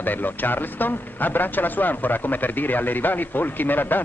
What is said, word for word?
Bello Charleston abbraccia la sua anfora come per dire alle rivali Folchi me l'ha dato.